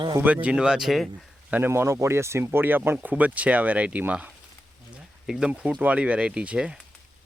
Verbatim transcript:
ખૂબ જ જીંડવા છે અને મોનોપોડિયા સિમ્પોડિયા પણ ખૂબ જ છે આ વેરાયટીમાં, એકદમ ફૂટવાળી વેરાયટી છે।